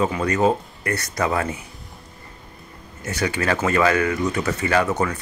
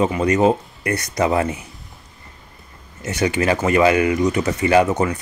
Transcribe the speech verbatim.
Como digo, esta Bunny es el que viene a como llevar el glúteo perfilado con el